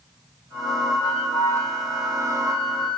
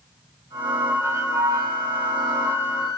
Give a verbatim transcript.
(no speech)